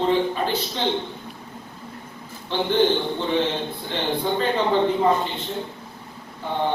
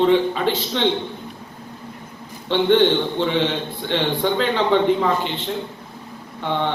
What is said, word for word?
ஒரு அடிஷ்னல் வந்து ஒரு சர்வே நம்பர் டிமார்கேஷன்